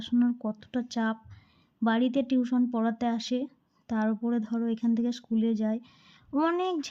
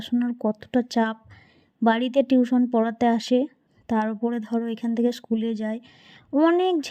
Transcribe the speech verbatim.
পড়াশোনার কতটা চাপ, বাড়িতে টিউশন পড়াতে আসে, তার উপরে ধরো এখান থেকে স্কুলে যায়, অনেক